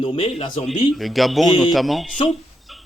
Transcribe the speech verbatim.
nommé la Zambie. Le Gabon notamment. Sont